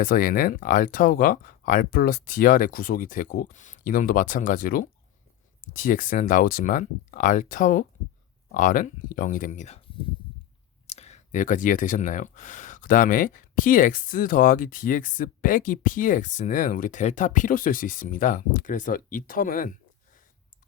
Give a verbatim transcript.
그래서 얘는 R 타우가 R 플러스 디알에 구속이 되고 이놈도 마찬가지로 dx는 나오지만 R 타우 R은 영이 됩니다. 여기까지 이해가 되셨나요? 그 다음에 px 더하기 dx 빼기 px는 우리 델타 p로 쓸 수 있습니다. 그래서 이 텀은